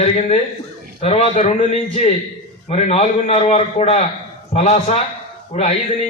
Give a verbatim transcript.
జరిగింది. తర్వాత రెండు నుంచి మరి నాలుగున్నర వరకు కూడా పలాస, ఇప్పుడు ఐదు నుంచి